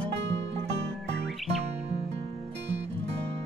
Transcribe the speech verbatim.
(no speech)